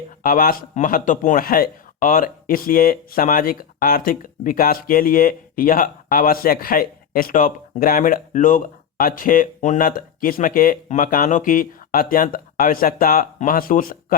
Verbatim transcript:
आवास महत्वपूर्ण है और इसलिए सामाजिक आर्थिक विकास के लिए यह आवश्यक है। स्टॉप ग्रामीण लोग अच्छे उन्नत किस्म के मकानों की अत्यंत आवश्यकता महसूस कर